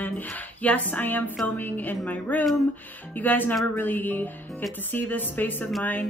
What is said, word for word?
And yes, I am filming in my room. You guys never really get to see this space of mine.